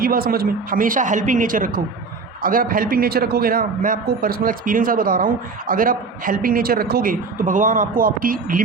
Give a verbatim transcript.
ये बात समझ में, हमेशा हेल्पिंग नेचर रखो। अगर आप हेल्पिंग नेचर रखोगे ना, मैं आपको पर्सनल एक्सपीरियंस बता रहा हूँ, अगर आप हेल्पिंग नेचर रखोगे तो भगवान आपको आपकी